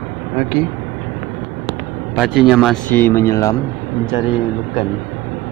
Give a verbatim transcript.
Okey. Pastinya masih menyelam mencari lukan.